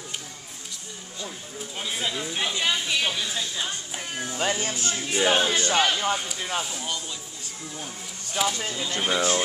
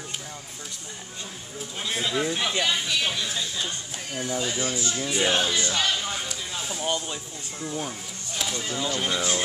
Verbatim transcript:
And now they're doing it again. Yeah, yeah. You don't have to do not come all the way full. Who won? Jamel.